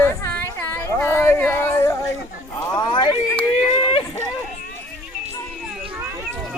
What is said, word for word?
Hai, hai, hai, hai, hai.